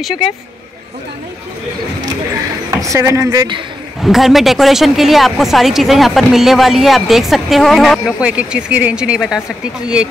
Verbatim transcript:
Issue Kaif seven hundred. घर में decoration के लिए आपको सारी चीज़ें यहाँ पर मिलने वाली है, आप देख सकते हो। मैं आप लोग को एक एक चीज़ की रेंज नहीं बता सकती कि ये